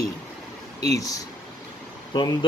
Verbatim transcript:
is from the